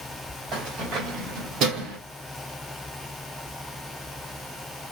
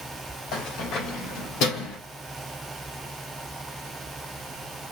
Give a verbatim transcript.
(no speech)